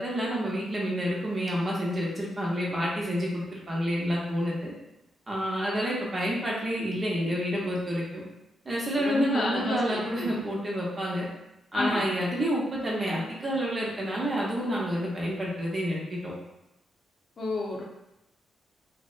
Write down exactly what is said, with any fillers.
அதெல்லாம் நம்ம வீட்ல முன்ன இருக்குமே, அம்மா செஞ்சு வச்சிருப்பாங்களே, பாட்டி செஞ்சு குடுத்துருப்பாங்களேன்லாம் தோணுது. ஆ அதெல்லாம் இப்ப பயன்பாட்டிலேயே இல்ல எங்க வீட பொறுத்தவரைக்கும். அ சிலர் வந்து ரொம்ப அழகா கல்லு கூட சொன்னீங்க. போட்டு வப்பாங்க. ஆனா ஆமா. அதுலயும் உப்பு தன்மை அதிக அளவுல இருக்கனால, அதுவும் நாங்க வந்து பயன்படுத்துறதே நிறுத்திட்டோம். ஓ!